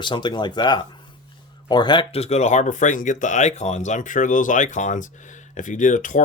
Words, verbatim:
or something like that. Or heck, just go to Harbor Freight and get the icons. I'm sure those icons, if you did a tour